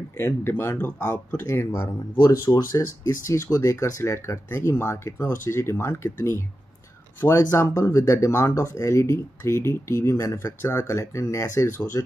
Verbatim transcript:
And demand of output in environment, वो resources इस चीज़ को देखकर सिलेक्ट करते हैं कि मार्केट में उस चीज़ की डिमांड कितनी है। For example with the demand of L E D, three D T V manufacturer are collecting necessary resources